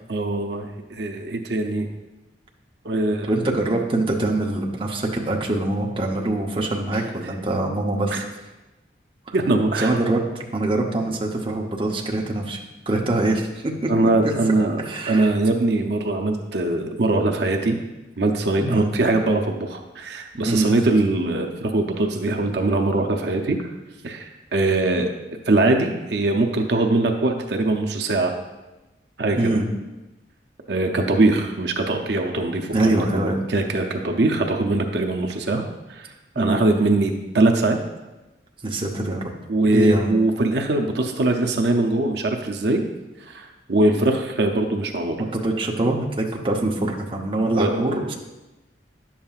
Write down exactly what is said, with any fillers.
اه والله، ايه إيه تاني؟ طب انت آه، جربت انت تعمل بنفسك الاكل اللي ماما بتعمله وفشل معاك، ولا انت ماما بس؟ انا م- بس انا جربت انا جربت اعمل سلطه فراخ بالبطاطس، كرهت نفسي، كرهتها ايه. انا انا انا يا ابني مره عملت، مره واحده في حياتي عملت صينيه. انا في حاجات بعرف اطبخها، بس صينيه أمم. الفراخ والبطاطس دي حاولت اعملها مره واحده في حياتي. آه، في العادي هي ممكن تاخد منك وقت تقريبا نص ساعه، حاجه كده. أمم. آه، كطبيخ مش كتقطيع وتنظيف والكلام ده ايوه ايوه كله، ايوه. ك ك كطبيخ هتاخد منك تقريبا نص ساعه. انا أمم. اخذت مني ثلاث ساعات. يا ساتر يا رب. و... ليه يا عم؟ وفي الاخر البطاطس طلعت لسه نايمه من جوه، مش عارف ازاي. والفراخ برضو مش معموله. ما طبقتش طبق، هتلاقيك كنت قافل الفرن، فاهم؟ لو ولع النور.